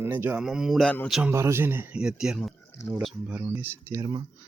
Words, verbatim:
અને જો આમાં મૂળાનો સંભારો છે ને એ અત્યારમાં મૂળા સંભારો ને અત્યારમાં